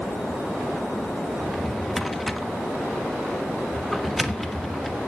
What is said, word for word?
(no speech)